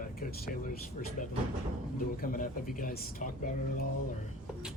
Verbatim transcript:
Uh, Coach Taylor's first bet duel coming up. Have you guys talked about it at all? Or